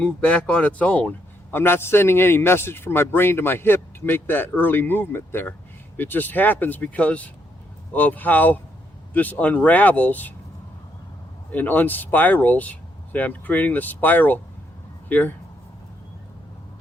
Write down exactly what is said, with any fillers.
move back on its own. I'm not sending any message from my brain to my hip to make that early movement there. It just happens because of how this unravels and unspirals. See, I'm creating the spiral here.